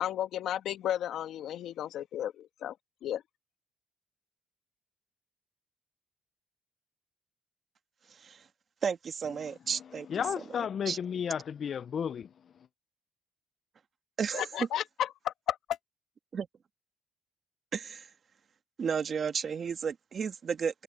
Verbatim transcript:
I'm gonna get my big brother on you, and he gonna take care of you. So yeah. Thank you so much. Thank you Y'all so stop much. making me out to be a bully. No, George, he's a he's the good